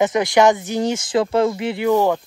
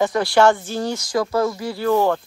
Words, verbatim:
Сейчас Денис все поуберет.